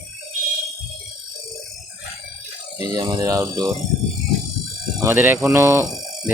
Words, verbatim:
এই যে আমাদের আউটডোর। আমাদের এখনো